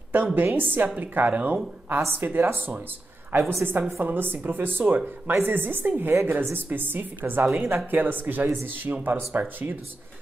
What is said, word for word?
também se aplicarão às federações. Aí você está me falando assim, professor, mas existem regras específicas, além daquelas que já existiam para os partidos?